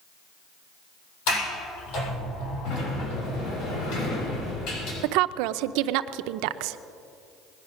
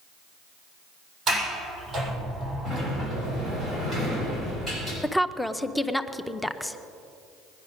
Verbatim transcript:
The Copp girls had given up keeping ducks.